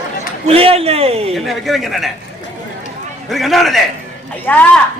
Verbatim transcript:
புளியண்ணே என்ன வைக்கிறீங்க நானே இருக்கு அண்ணாடே ஐயா